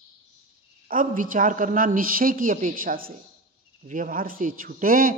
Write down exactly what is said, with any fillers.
अब विचार करना निश्चय की अपेक्षा से, व्यवहार से छूटे